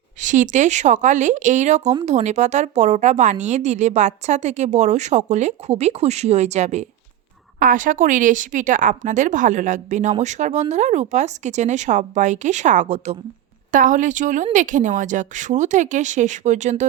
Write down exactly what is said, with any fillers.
শীতের সকালে এই রকম ধনেপাতার পরোটা বানিয়ে দিলে বাচ্চা থেকে বড় সকলে খুবই খুশি হয়ে যাবে। আশা করি রেসিপিটা আপনাদের ভালো লাগবে। নমস্কার বন্ধুরা, রূপাস কিচেনে সবাইকে স্বাগতম। তাহলে চলুন দেখে নেওয়া যাক শুরু থেকে শেষ পর্যন্ত